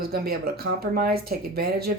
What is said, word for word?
was going to be able to compromise, take advantage of